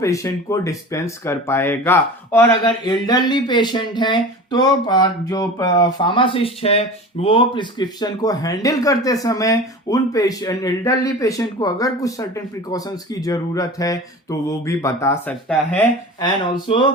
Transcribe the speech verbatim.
Patient को dispense कर पाएगा। और अगर एल्डरली पेशेंट है तो जो फार्मासिस्ट है वो प्रिस्क्रिप्शन को हैंडल करते समय उन पेशेंट एल्डरली पेशेंट को अगर कुछ सर्टेन प्रिकॉशंस की जरूरत है तो वो भी बता सकता है। And also